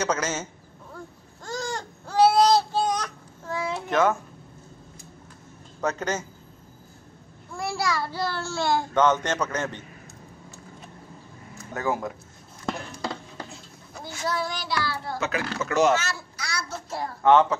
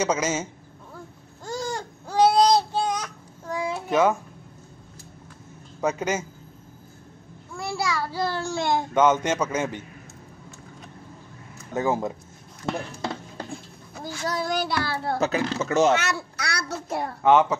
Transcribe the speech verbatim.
पकड़े हैं क्या? पकड़े डालते हैं, पकड़े अभी। देखो उमर पकड़ पकड़ो आप आप, आप, आप